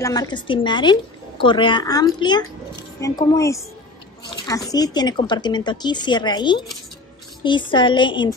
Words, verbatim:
La marca Steve Madden, correa amplia. Vean cómo es. Así, tiene compartimento aquí, cierre ahí. Y sale en